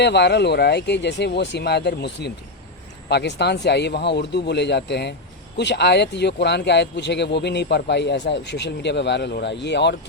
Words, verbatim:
Viral हो रहा है कि जैसे वो सीमा हैदर मुस्लिम थी, पाकिस्तान से आई है, वहाँ उर्दू बोले जाते हैं, कुछ आयत जो कुरान की आयत पूछे गए वो भी नहीं पढ़ पाई, ऐसा सोशल मीडिया पे वायरल हो रहा है। ये और